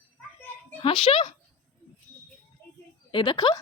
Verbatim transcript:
হাসো, এই দেখো।